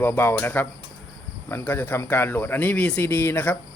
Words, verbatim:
เบาๆนะครับมันก็จะทำการโหลดอันนี้ วี ซี ดี นะครับ